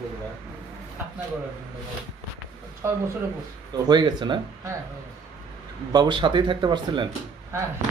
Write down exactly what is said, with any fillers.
ছয় বছরে হয়ে গেছে না? হ্যাঁ, বাবুর সাথেই থাকতে পারছিলেন? হ্যাঁ।